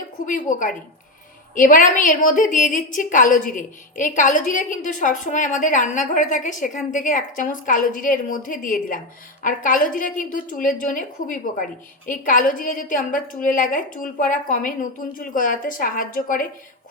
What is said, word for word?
খুবই উপকারী। এবার আমি এর মধ্যে দিয়ে দিচ্ছি কালো জিরে। এই কালো জিরে কিন্তু সবসময় আমাদের রান্নাঘরে থাকে, সেখান থেকে এক চামচ কালো জিরে এর মধ্যে দিয়ে দিলাম। আর কালো জিরে কিন্তু চুলের জন্য খুবই উপকারী। এই কালো জিরে যদি আমরা চুলে লাগাই চুল পড়া কমে, নতুন চুল গজাতে সাহায্য করে,